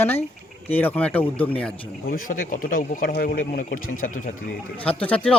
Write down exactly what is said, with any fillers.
জানাই যে এরকম একটা উদ্যোগ নেওয়ার জন্য। ভবিষ্যতে কতটা উপকার হয় বলে মনে করছেন ছাত্রছাত্রীদের? ছাত্রছাত্রীরা